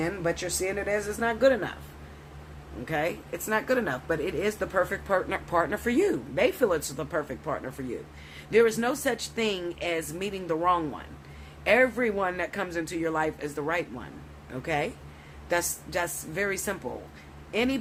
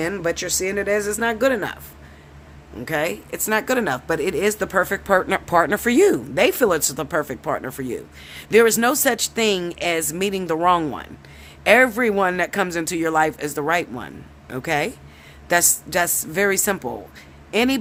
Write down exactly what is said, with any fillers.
but you're seeing it as it's not good enough. Okay? It's not good enough, but it is the perfect partner partner for you. They feel it's the perfect partner for you. There is no such thing as meeting the wrong one. Everyone that comes into your life is the right one. Okay? That's that's very simple. Any